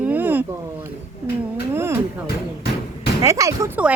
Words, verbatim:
อืมก่อนอืมกินเขาเนี่ยไหนใส่ชุดสวย